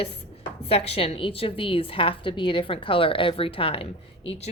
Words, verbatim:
this section, each of these have to be a different color every time. Each